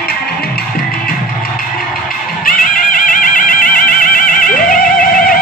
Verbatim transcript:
(no speech)